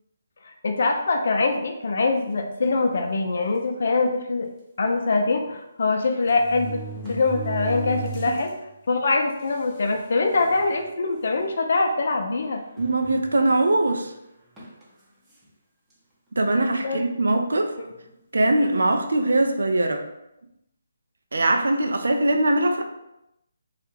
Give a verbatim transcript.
انت عارفه كان عايز ايه؟ كان عايز سلم وتعبان. يعني انت متخيله طفل عنده سنتين هو شايف لها علبه سلم وتعبان كده شكلها حلو، فهو عايز السلم والتعبان. طب انت هتعمل ايه بالسلم والتعبان؟ مش هتعرف تلعب بيها. ما بيقتنعوش. طب انا هحكي لك موقف كان مع اختي وهي صغيره. عارفه انت القصايد اللي بنعملها في